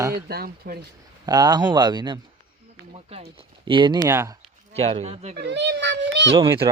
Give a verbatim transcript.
એ જામફળી આ હું વાવીને એમ મકાઈ એ નહીં આ ક્યારે જો મિત્રો